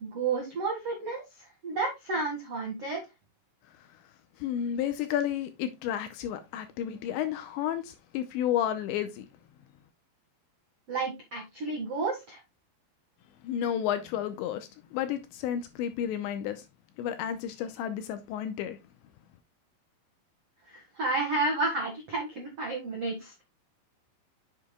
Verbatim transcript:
Ghost mode fitness? That sounds haunted. Hmm, basically, it tracks your activity and haunts if you are lazy. Like actually ghost? No virtual ghost, but it sends creepy reminders. Your ancestors are disappointed. I have a heart attack in five minutes.